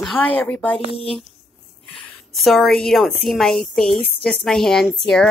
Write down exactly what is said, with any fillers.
Hi, everybody. Sorry you don't see my face, just my hands here.